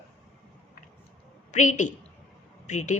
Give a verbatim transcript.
pretty, pretty